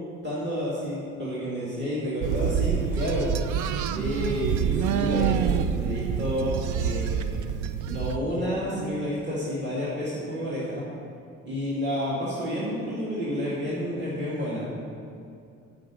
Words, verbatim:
Estando así, con lo que me decía y recordaba así, claro. Eh, no. He visto eh, no una, sino que la he visto así varias veces con pareja. Y la paso bien, es una película, es bien, es bien buena.